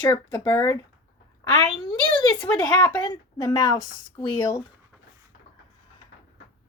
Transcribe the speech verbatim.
chirped the bird. I knew this would happen, the mouse squealed.